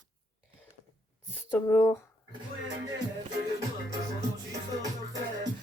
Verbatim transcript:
Co to było?